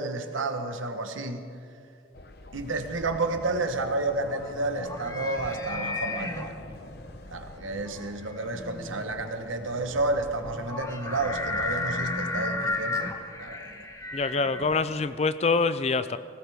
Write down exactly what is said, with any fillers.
del Estado, es algo así, y te explica un poquito el desarrollo que ha tenido el Estado hasta la forma actual. Claro, que es, es lo que ves con Isabel la Católica y todo eso, el Estado no se mete en ningún lado, es que todavía no existe, está en el tiempo. Ya, claro, cobran sus impuestos y ya está.